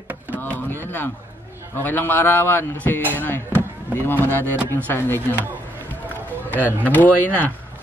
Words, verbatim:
Oo, ganyan lang. Okay lang maarawan kasi ano eh, hindi naman madadirik yung sunlight niya. Ayan, nabuhay na.